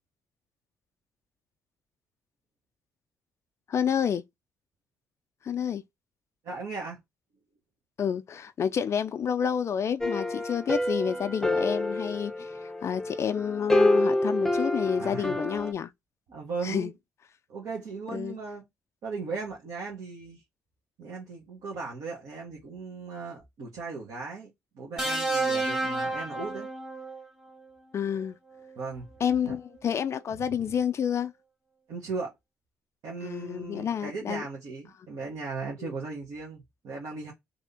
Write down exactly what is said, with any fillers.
Hơn ơi, Hơn ơi. Dạ, em nghe ạ. Ừ, nói chuyện với em cũng lâu lâu rồi ấy, mà chị chưa biết gì về gia đình của em hay, ờ, chị em, ơ, hỏi thăm một chút về gia đình của À, nhau nhỉ? à, vâng, ô kê chị luôn. Nhưng Ừ. mà gia đình của em ạ, nhà em thì nhà em thì cũng cơ bản thôi ạ. Nhà em thì cũng, ơ, đủ trai đủ gái, bố mẹ em thì đẻ được là em là út đấy. À, Vâng, em dạ. thế em đã có gia đình riêng chưa? Em chưa ạ. Em À, nghĩa là bé nhất đang nhà mà chị, ờ. em bé ở nhà là em chưa có gia đình riêng, giờ em đang đi học.